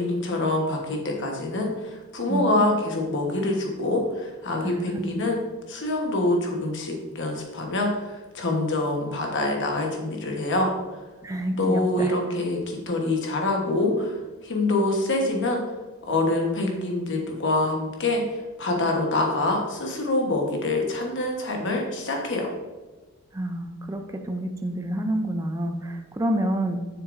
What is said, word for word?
이처럼 바뀔 때까지는 부모가 계속 먹이를 주고 아기 펭귄은 수영도 조금씩 연습하면 점점 바다에 나갈 준비를 해요. 아, 또 귀엽다. 이렇게 깃털이 자라고 힘도 세지면 어른 펭귄들과 함께 바다로 나가 스스로 먹이를 찾는 삶을 시작해요. 아, 그렇게 독립 준비를 하는구나. 그러면